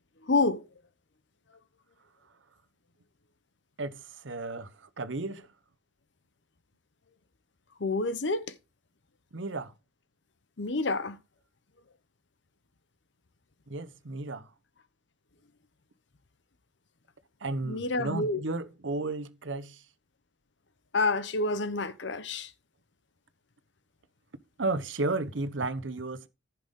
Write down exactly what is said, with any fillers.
Who? It's uh, Kabir, Who is it? Mira. Mira. Yes, Mira. And you Mira know who? your old crush. Ah, she wasn't my crush. Oh, sure, keep lying to yours.